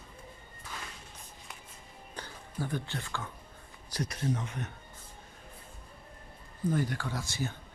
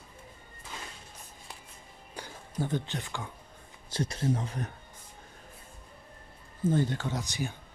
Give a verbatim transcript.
Nawet drzewko cytrynowe. No i dekoracje